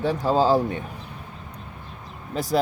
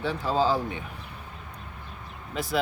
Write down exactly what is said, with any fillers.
hava almıyor. Mesela